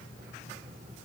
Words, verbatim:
(no speech)